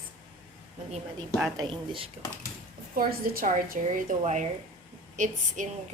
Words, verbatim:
Mali-mali pa ata English ko. Of course, the charger, the wire, it's in